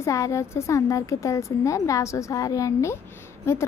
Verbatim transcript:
శారీ వచ్చేసి అందరికీ తెలిసిందే, బ్రాసో శారీ అండి. విత్